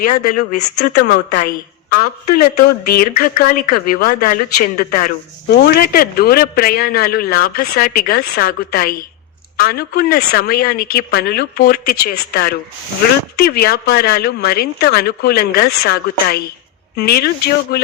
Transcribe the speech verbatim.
మర్యాదలు విస్తృతమవుతాయి. ఆప్తులతో దీర్ఘకాలిక వివాదాలు చెందుతారు. ఊరట దూర ప్రయాణాలు లాభసాటిగా సాగుతాయి. అనుకున్న సమయానికి పనులు పూర్తి చేస్తారు. వృత్తి వ్యాపారాలు మరింత అనుకూలంగా సాగుతాయి. నిరుద్యోగుల